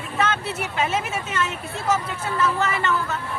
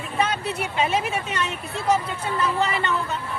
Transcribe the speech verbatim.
आप दीजिए, पहले भी देते आए, किसी को ऑब्जेक्शन ना हुआ है ना होगा।